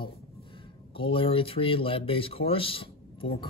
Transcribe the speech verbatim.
Goal Area three lab-based course for